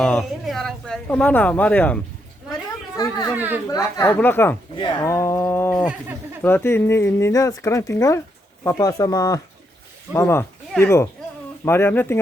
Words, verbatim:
Oh. Ini orang tuanya. Oh, mana Maryam? Maryam di sana, belakang. Oh, belakang. Yeah. Oh. Berarti ini ininya sekarang tinggal papa sama mama, yeah. Ibu. Maryamnya tinggal